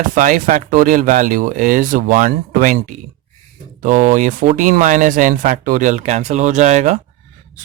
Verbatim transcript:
Five factorial value is one twenty, तो ये fourteen minus N factorial cancel हो जाएगा.